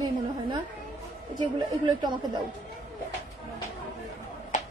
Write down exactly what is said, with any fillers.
মনে হয় না, যেগুলো এগুলো একটু আমাকে দাও।